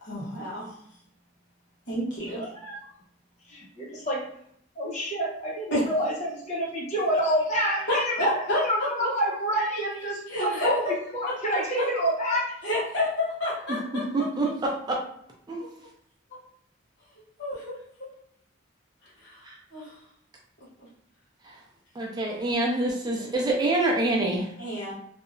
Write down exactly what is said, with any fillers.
Oh, wow. Thank you. You're just like, "Oh, shit, I didn't realize I was gonna be doing all that. Wait a minute, I don't know if I'm ready at this point. Holy fuck, can I take it all back?" Okay, Ann, this is, is it Ann or Annie? Ann.